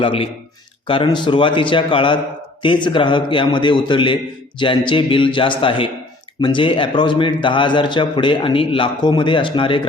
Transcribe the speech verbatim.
लागली, कारण सुरुवातीच्या काळात तेच ग्राहक यामध्ये उतरले ज्यांचे बिल जास्त आहे, म्हणजे ॲप्रॉक्सिमेट दहा हजारच्या पुढे आणि लाखोमध्ये असणारे